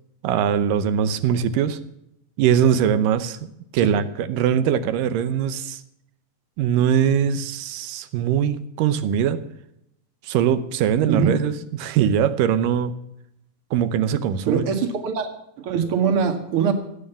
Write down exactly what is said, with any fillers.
a los demás municipios y es donde se ve más que la, Sí. ca- realmente la carne de res no es, no es muy consumida, solo se venden las Ujú. reses y ya, pero no, como que no se Pero consume. eso es como una, es como una, una